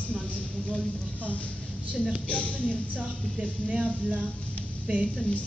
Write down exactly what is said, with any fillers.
זכרונו לברכה, שנחטף ונרצח בידי בני עוולה בעת הנישואין.